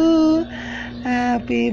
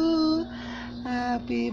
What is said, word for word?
Happy